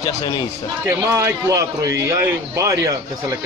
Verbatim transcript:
¿Qué hacen eso? Que más hay cuatro y hay varias que se le